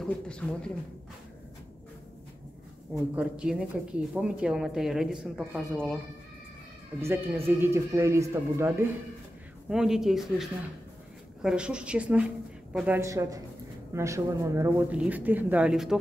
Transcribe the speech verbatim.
Хоть посмотрим. Ой, картины какие. Помните, я вам это и Рэдисон показывала. Обязательно зайдите в плейлист Абу-Даби. О, детей слышно. Хорошо, честно, подальше от нашего номера. Вот лифты. Да, лифтов